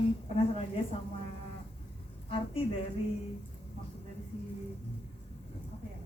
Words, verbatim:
penasaran aja sama arti dari maksud dari si apa ya